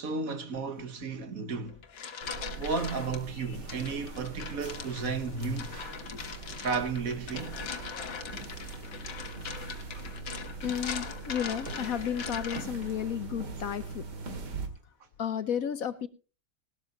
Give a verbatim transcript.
So much more to see and do. What about you? Any particular cuisine you craving lately? Mm, you know, I have been carving some really good Thai food. Uh, there is a pizza